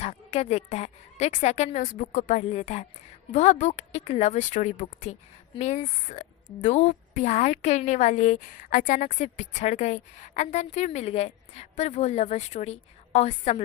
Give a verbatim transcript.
थक कर देखता है तो एक सेकंड में उस बुक को पढ़ लेता है। वह बुक एक लव स्टोरी बुक थी। मीन्स दो प्यार करने वाले अचानक से बिछड़ गए एंड देन फिर मिल गए, पर वो लव स्टोरी ऑसम